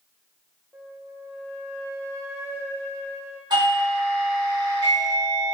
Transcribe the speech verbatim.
(no speech)